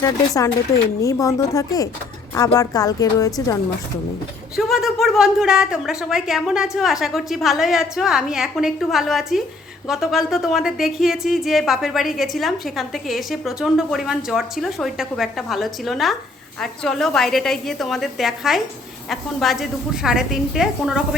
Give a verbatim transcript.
Saturday Sunday তো এমনিই বন্ধ থাকে, আবার কালকে রয়েছে জন্মাষ্টমী। শুভ দুপুর বন্ধুরা, তোমরা সবাই কেমন আছো? আশা করছি ভালোই আছো। আমি এখন একটু ভালো আছি। গতকাল তো তোমাদের দেখিয়েছি যে বাপের বাড়ি গেছিলাম, সেখান থেকে এসে প্রচণ্ড পরিমাণ জ্বর ছিল, শরীরটা খুব একটা ভালো ছিল না। আর চলো বাইরেটায় গিয়ে তোমাদের দেখাই। এখন বাজে দুপুর সাড়ে তিনটে, কোনো রকম